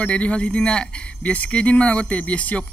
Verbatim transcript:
দেৰি হ'ল সিদিনা বি এছ কেইদিনমান আগতে বি এছ চি